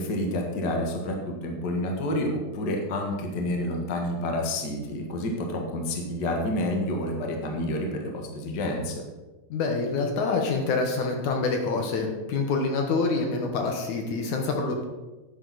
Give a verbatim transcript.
preferite attirare soprattutto impollinatori oppure anche tenere lontani i parassiti? Così potrò consigliarvi meglio le varietà migliori per le vostre esigenze. Beh, in realtà ci interessano entrambe le cose, più impollinatori e meno parassiti, senza pro-